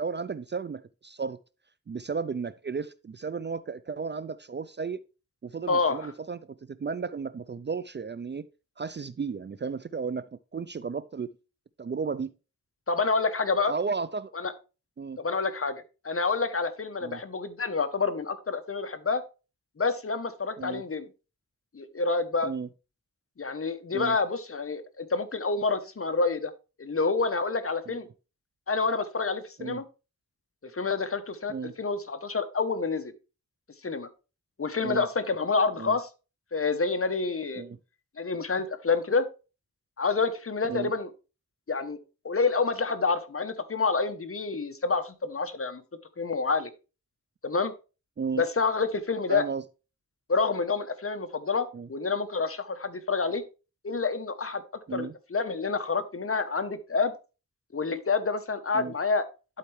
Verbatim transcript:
كون عندك بسبب انك اتاثرت، بسبب انك قرفت، بسبب ان هو ك- كون عندك شعور سيء وفضل مستمر اه لفتره انت كنت تتمنى انك ما تفضلش يعني ايه حاسس بيه، يعني فاهم الفكره، او انك ما تكونش جربت ال- التجربه دي. طب انا اقول لك حاجه بقى. فهو اعتقد. وانا مم. طب انا اقول لك حاجه، انا هقول لك على فيلم انا مم. بحبه جدا ويعتبر من اكتر الافلام اللي بحبها، بس لما اتفرجت عليه مم. ندمت. ايه رايك بقى؟ مم. يعني دي مم. بقى بص، يعني انت ممكن اول مره تسمع الراي ده، اللي هو انا هقول لك على فيلم انا وانا بتفرج عليه في مم. السينما. الفيلم ده دخلته في سنه مم. ألفين وتسعتاشر اول ما نزل في السينما، والفيلم ده مم. اصلا كان معمول عرض مم. خاص في زي نادي مم. نادي مشاهده افلام كده. عاوز اقول لك الفيلم ده مم. تقريبا يعني قليل قوي ما تلاقي حد عارفه، مع ان تقييمه على اي ام دي بي سبعة فاصلة ستة من عشرة، يعني المفروض تقييمه عالي. تمام. مم. بس انا عاوز اقول لك الفيلم فاهم ده قصدي. برغم ان هو من افلامي المفضله مم. وان انا ممكن ارشحه لحد يتفرج عليه، الا انه احد اكتر مم. الافلام اللي انا خرجت منها عندي اكتئاب، والاكتئاب ده مثلا قعد مم. معايا